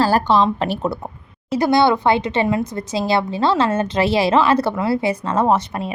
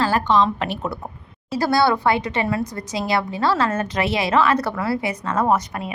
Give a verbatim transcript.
நல்லா காம் பண்ணி கொடுக்கும். இதுவுமே ஒரு ஃபைவ் டு டென் மினிட்ஸ் வச்சிங்க அப்படின்னா நல்லா ட்ரை ஆயிரும். அதுக்கப்புறமே ஃபேஸ் நல்லா வாஷ் பண்ணிடலாம்.